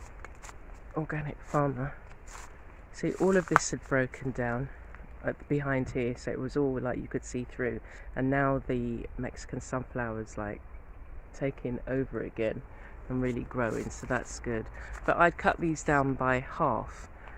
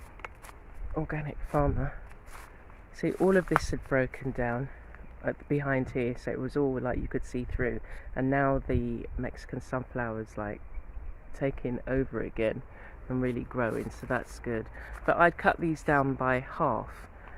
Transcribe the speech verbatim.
organic farmer. See, all of this had broken down at behind here, so it was all like you could see through, and now the Mexican sunflower's like taking over again and really growing, so that's good. But I'd cut these down by half